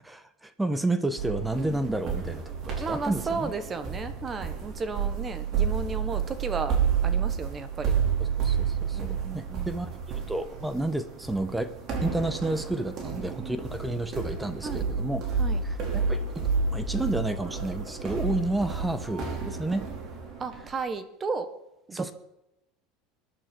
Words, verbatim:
まあ娘としてはなんでなんだろうみたいなところがきっとまあまああったんですよね。そうですよね。はい。もちろんね、疑問に思う時はありますよね、やっぱり。そうそうそうそう。ね、で、まあ、見ると、まあ、なんでその外インターナショナルスクールだったので、本当いろんな国の人がいたんですけれども、はい。やっぱり、まあ、一番ではないかもしれないんですけど、多いのはハーフですよね。あ、タイとどそうそう。